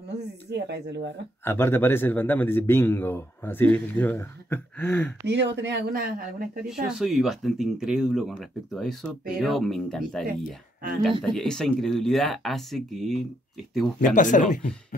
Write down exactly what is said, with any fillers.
No sé si cierra ese lugar. Aparte aparece el fantasma y dice bingo. Así, Nilo, ¿vos tenés alguna, alguna historieta? Yo soy bastante incrédulo con respecto a eso, pero, pero me encantaría. ¿Viste? Me encantaría. Esa incredulidad hace que esté buscando.